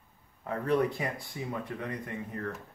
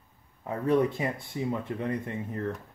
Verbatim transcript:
I really can't see much of anything here.